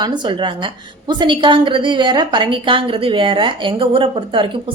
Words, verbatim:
சொல்றாங்க. பூசணிக்காங்கிறது வேற, பரங்கிக்காங்கிறது வேற. எங்க ஊரை பொறுத்த வரைக்கும்